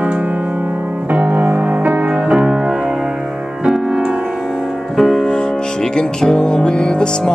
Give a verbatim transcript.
She can kill with a smile.